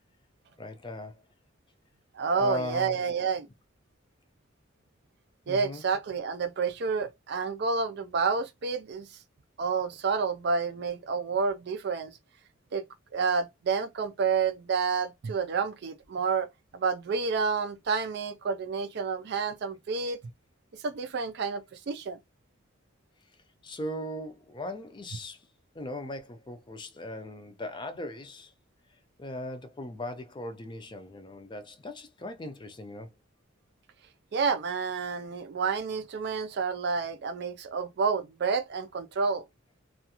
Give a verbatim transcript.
right? Uh, Oh, yeah, um, yeah, yeah. Yeah, mhm. exactly. And the pressure angle of the bow speed is all subtle, but it made a world of difference. They uh, then compared that to a drum kit, more about rhythm, timing, coordination of hands and feet. It's a different kind of precision. So one is, you know, micro focused, and the other is uh, the full body coordination. You know, that's that's quite interesting. You know. Yeah, man, wind instruments are like a mix of both breath and control.